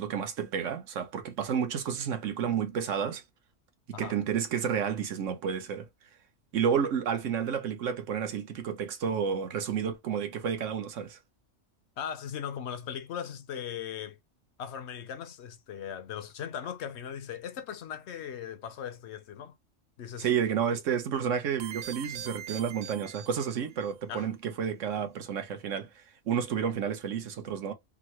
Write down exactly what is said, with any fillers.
lo que más te pega. O sea, porque pasan muchas cosas en la película muy pesadas y que te Ajá. enteres que es real, dices, no puede ser. Y luego lo- al final de la película te ponen así el típico texto resumido como de qué fue de cada uno, ¿sabes? Ah, sí, sí, no, como en las películas, este, afroamericanas, este, de los ochenta, ¿no? Que al final dice, este personaje pasó esto y esto, ¿no? Sí, Dices, de que no, este, este personaje vivió feliz y se retiró en las montañas, o sea, cosas así, pero te ponen ah, qué fue de cada personaje al final. Unos tuvieron finales felices, otros no.